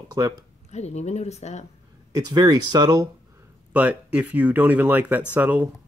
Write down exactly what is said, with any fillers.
clip. I didn't even notice that. It's very subtle, but if you don't even like that subtle